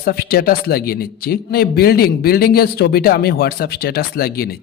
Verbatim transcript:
WhatsApp status লাগিয়ে নিচ্ছি। এই বিল্ডিং বিল্ডিং এর ছবিটা আমি হোয়াটসঅ্যাপ স্ট্যাটাস লাগিয়ে নিচ্ছি।